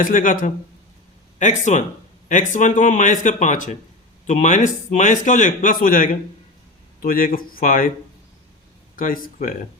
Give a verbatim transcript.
minus लगा था, x one x one का माइनस का पाँच है तो माइनस माइनस क्या हो जाएगा, प्लस हो जाएगा, तो हो जाएगा फाइव का स्क्वायर